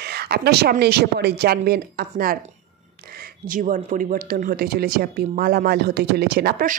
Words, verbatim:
আপনার সামনে এসে পড়ে, জানবেন আপনার জীবন পরিবর্তন হতে চলেছে, আপনি মালামাল হতে চলেছেন। আপনার